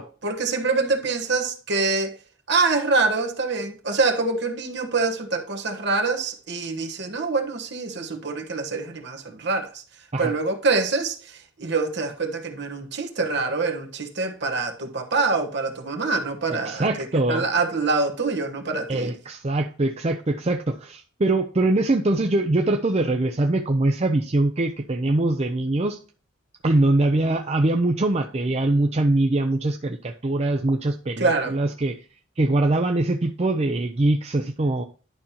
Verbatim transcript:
Porque simplemente piensas que, ah, es raro, está bien. O sea, como que un niño puede aceptar cosas raras y dice, no, bueno, sí, se supone que las series animadas son raras. Pero Ajá. luego creces y luego te das cuenta que no era un chiste raro, era un chiste para tu papá o para tu mamá, no para que, que está al, Exacto. al lado tuyo, no para ti. Exacto, exacto, exacto. Pero, pero en ese entonces yo, yo trato de regresarme como esa visión que, que teníamos de niños, en donde había, había mucho material, mucha media, muchas caricaturas, muchas Claro, películas que, que guardaban ese tipo de geeks, así como